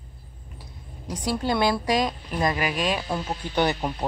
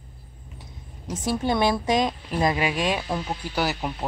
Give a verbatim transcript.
Y simplemente le agregué un poquito de composta.